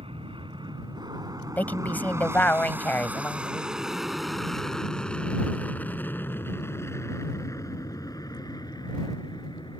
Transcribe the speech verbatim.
They can be seen devouring cherries among the wheat.